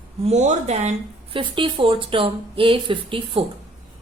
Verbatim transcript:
more than fifty-fourth term A fifty-four.